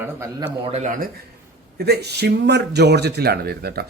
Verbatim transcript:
നല്ല മോഡലാണ്. ഇത് ഷിമ്മർ ജോർജറ്റിലാണ് വരുന്നത് കേട്ടോ.